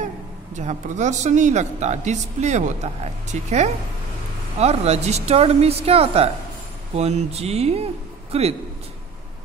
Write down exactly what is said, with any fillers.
जहाँ प्रदर्शनी लगता, डिस्प्ले होता है, ठीक है। और रजिस्टर्ड मीन्स क्या होता है? पंजीकृत,